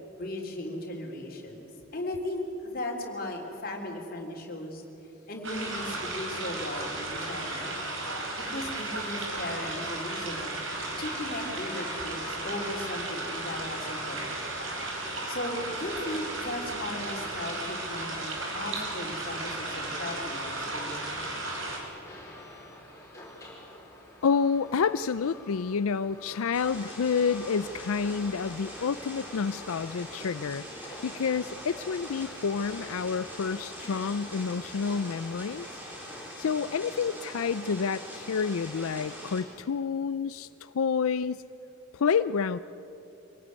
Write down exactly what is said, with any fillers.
bridging generations. And I think that's why family-friendly shows and movies do so well in China, because they give parents a reason to connect with their kids over something embarrassing. So do you think that's why nostalgic movies often becomes so exciting experience? Oh, absolutely. You know, childhood is kind of the ultimate nostalgia trigger because it's when we form our first strong emotional memories. So anything tied to that period, like cartoons, toys, playground